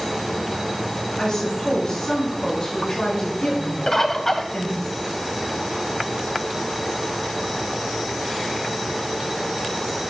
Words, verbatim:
I suppose some folks would try to give me and